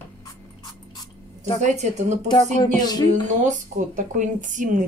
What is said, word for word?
Вы знаете, это на повседневную носку, такой интимный